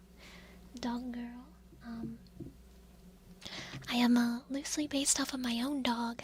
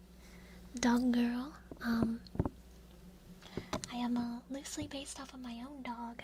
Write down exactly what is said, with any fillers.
Dog girl. Um, I am uh, loosely based off of my own dog.